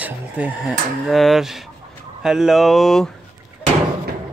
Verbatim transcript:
चलते हैं अंदर। हेलो